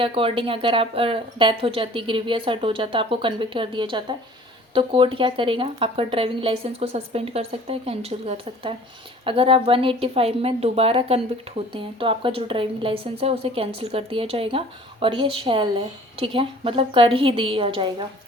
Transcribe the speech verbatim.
According अगर आप death हो जाती, ग्रीवियस हर्ट हो जाता, आपको कन्विक्ट कर दिया जाता है, तो कोर्ट क्या करेगा, आपका ड्राइविंग लाइसेंस को सस्पेंड कर सकता है, कैंसिल कर सकता है। अगर आप वन एटी फाइव में दोबारा कन्विक्ट होते हैं तो आपका जो ड्राइविंग लाइसेंस है उसे कैंसिल कर दिया जाएगा, और ये शैल है, ठीक है, मतलब कर ही दिया जाएगा।